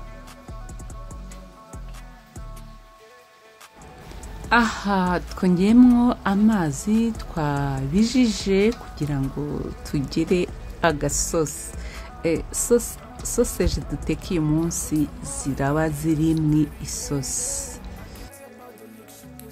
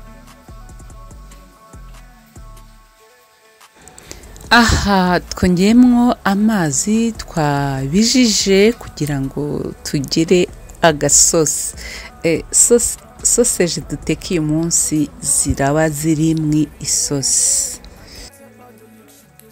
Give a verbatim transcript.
aha twongeyemo amazi twabijije kugira ngo tugire agasosi. eh, sos, sausage duteka uyu munsi ziraba ziri mu isosi.